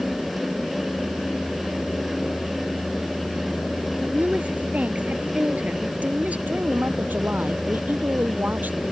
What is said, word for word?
I really think that filter is the mystery. In the month of July, they eagerly watched the